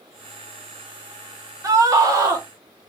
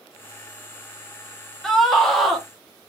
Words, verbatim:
(no speech)